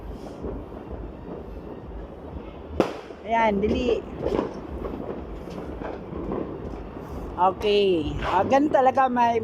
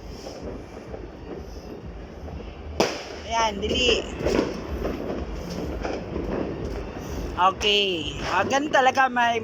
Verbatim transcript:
Ayan, dili. Okay. Ah, ganun talaga may